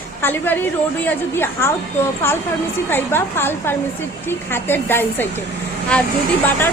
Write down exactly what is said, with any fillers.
কালীবাড়ি road হইয়া যদি হাও তো পাল ফার্মেসি পাইবা, পাল ফার্মেসির ঠিক হাতের ডাইন সাইডে। আর যদি বাটার